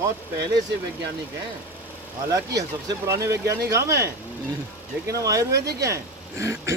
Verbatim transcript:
बहुत पहले से वैज्ञानिक हैं, हालांकि सबसे पुराने वैज्ञानिक हम हैं, लेकिन हम आयुर्वेदिक हैं।